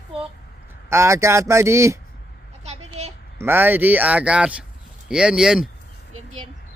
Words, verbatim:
อากาศไม่ดีอากาศไม่ดีไม่ดีอากาศเย็นเย็นเย็นเย็น